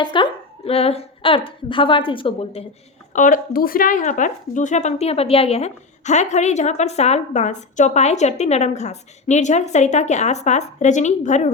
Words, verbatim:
इसका अर्थ, भावार्थ इसको बोलते हैं। और दूसरा यहाँ पर दूसरा पंक्ति यहाँ पर दिया गया है, है खड़े जहाँ पर साल बाँस, चौपाए चरते नरम घास, निर्झर सरिता के आसपास, रजनी भर